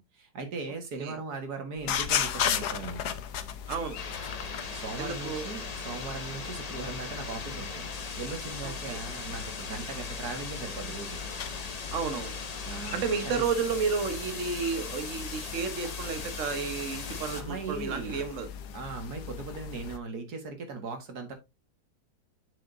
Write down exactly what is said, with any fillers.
అయితే ఓకే. శనివారం, ఆదివారమే ఎందుకని చెప్పేసనడుగుతానండి. అవును. సోమవారం ఎందుకు? నుంచి సోమవారం నుంచి శుక్రవారం దాకా నాకు ఆఫీసుంటది. ఎళ్ళొచ్చిన తర్వాత నాకొక గంట, గంట ట్రావెలింగే సరిపోద్ది రోజు. అవునవును. ఆ! అంటే మిగతా అది రోజుల్లో మీరు ఇది ఇది షేర్ చేసుకోవడం లేకపోతే క ఈ ఇంటి పనులు అమ్మాయి చూసుకోవడం ఇలాంటివి ఏముండదు. ఆ అమ్మాయి పొద్దు పొద్దున్నే నేను లేచేసరికి తన బాక్స్ అదంతా